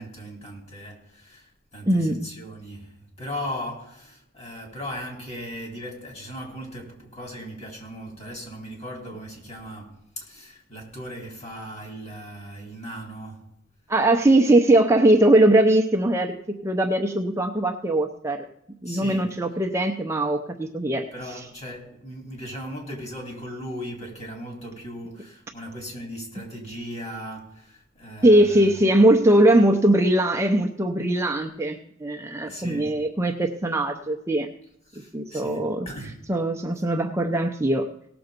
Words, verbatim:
in tante, tante Mm. sezioni, però, eh, però è anche divertente, ci sono molte cose che mi piacciono molto, adesso non mi ricordo come si chiama l'attore che fa il, il nano. Ah, ah, sì, sì, sì, ho capito, quello bravissimo che, ha- che credo abbia ricevuto anche qualche Oscar. Il nome non ce Sì, l'ho presente, ma ho capito chi è. però cioè, mi, mi piacevano molto episodi con lui perché era molto più una questione di strategia. Sì, sì, sì, è eh, molto, lui è molto, brilla- è molto brillante eh, sì, come, come personaggio, sì, sì, sì, sì. so- so- sono sono d'accordo anch'io.